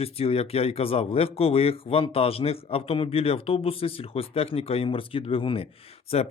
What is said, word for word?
стіл, як я і казав, легкових, вантажних автомобілів, автобуси, сільхозтехніка і морські двигуни. Це